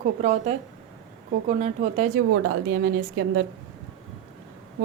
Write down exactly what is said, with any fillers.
खोपरा होता है, कोकोनट होता है जो, वो डाल दिया मैंने इसके अंदर।